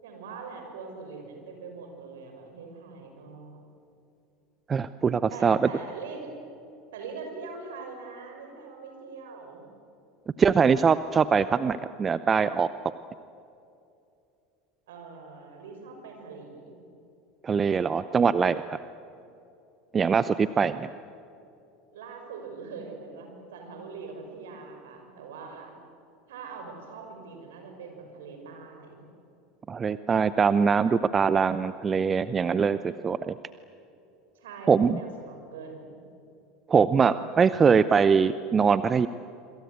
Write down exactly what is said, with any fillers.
อย่างว่าแหละทัวร์ศูนย์อย่างเงี้ยเต็มไปหมดเลยอะประเทศไทยก็เออพูดแล้วก็แต่เศร้าแล้วแต่ลี่แต่ลี่ก็เที่ยวไทยนะไม่ใช่ว่าไม่เที่ยวเที่ยวไทยนี่ชอบชอบไปภาคไหนครับเหนือใต้ออกตกเนี่ยเออลี่ชอบไปทะเลทะเลเหรอจังหวัดอะไรครับอย่างล่าสุดที่ไปเนี่ยล่าสุดเลยจันทบุรีกับพัทยาค่ะแต่ว่าถ้าเอาแบบชอบจริงๆอะน่าจะเป็นแบบทะเลใต้ทะเลใต้ดำน้ำดูปะการังทะเลอย่างนั้นเลยสวยใช่ๆผมเป็นแนว snorkel ผมอ่ะไม่เคยไปนอนพัทยา